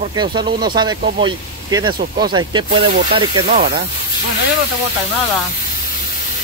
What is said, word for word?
Porque usted uno sabe cómo tiene sus cosas y qué puede votar y qué no, ¿verdad? Bueno, ellos no te votan nada.